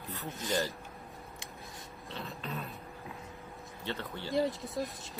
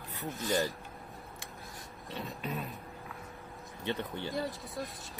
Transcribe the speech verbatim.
Фу, блядь. Где-то хуя. Девочки, сосочки.